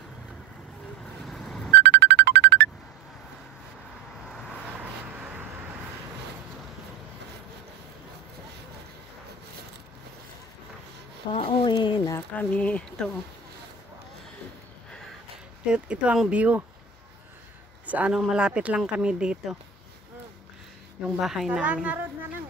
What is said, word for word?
Pauwi na kami. Ito. Ito ang view. Sa ano, malapit lang kami dito. Yung bahay namin.